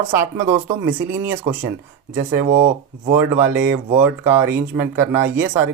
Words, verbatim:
और साथ में दोस्तों मिसलिनियस क्वेश्चन जैसे वो वर्ड वाले, वर्ड का अरेंजमेंट करना, ये सारे